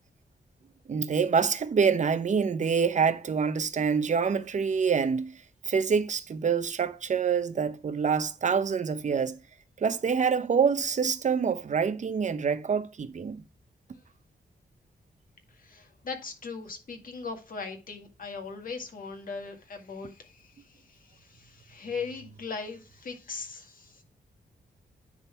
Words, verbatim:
They must have been. I mean, they had to understand geometry and physics to build structures that would last thousands of years. Plus, they had a whole system of writing and record keeping. That's true. Speaking of writing, I always wondered about hieroglyphics.